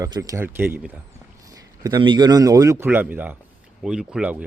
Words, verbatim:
그렇게 할 계획입니다. 그 다음에 이거는 오일 쿨러입니다. 오일 쿨러고요.